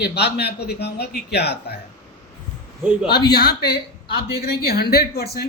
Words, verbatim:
के बाद मैं आपको दिखाऊंगा कि क्या आता है। अब यहाँ पे आप देख रहे हैं कि हंड्रेड परसेंट